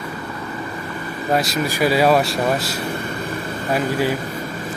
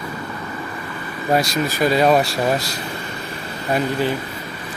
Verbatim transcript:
Ben şimdi şöyle yavaş yavaş hem gideyim